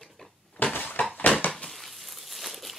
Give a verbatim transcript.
(no speech)